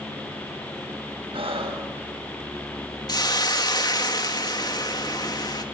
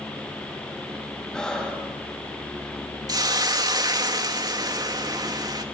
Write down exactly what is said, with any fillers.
(no speech)